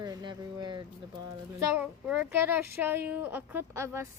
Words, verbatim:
And everywhere in the bottom. So we're gonna show you a clip of us